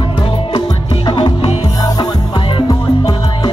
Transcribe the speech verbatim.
(no speech)